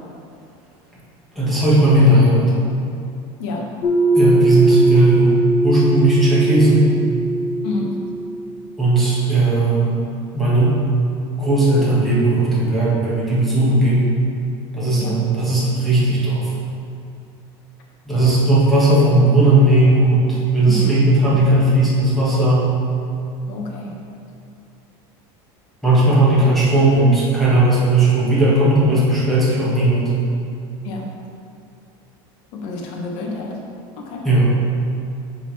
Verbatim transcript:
Das habe ich bei mir in der Heimat. Ja. Ja, wir sind äh, ursprünglich Tscherkesen Mhm. und äh, meine Großeltern leben noch auf den Bergen. Wenn wir die besuchen gehen, das ist dann, das ist richtig Dorf. Das ist noch Wasser vom Brunnen nehmen und wenn es Mhm. regnet, haben die kein fließendes Wasser. Okay. Manchmal haben die keinen Strom und keiner weiß, wann der Strom wiederkommt, aber es beschwert sich auch niemand. Ja. Wo man sich dran gewöhnt hat. Okay. Ja.